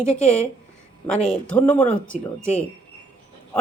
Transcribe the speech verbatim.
নিজেকে মানে ধন্য মনে হচ্ছিল যে